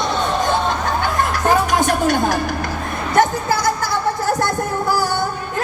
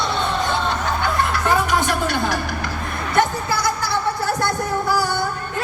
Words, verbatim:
Parang kasya to lahat. Justin, kakanta ka pa, tsaka sasayaw ka.